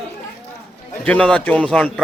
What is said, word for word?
ਜਿਨ੍ਹਾਂ ਦਾ ਚੋਣ ਨਿਸ਼ਾਨ